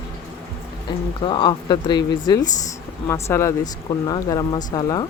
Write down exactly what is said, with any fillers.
ఇంకా after three whistles masala తీసుకున్న గరం మసాలా